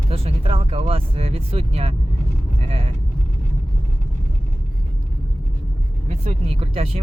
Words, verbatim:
То, що нейтралка у вас відсутня, е, відсутній крутящий